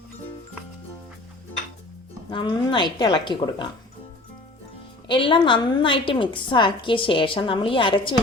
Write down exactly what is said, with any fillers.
നന്നായിട്ട് ഇളക്കി കൊടുക്കണം. എല്ലാം നന്നായിട്ട് മിക്സാക്കിയ ശേഷം നമ്മൾ ഈ അരച്ച്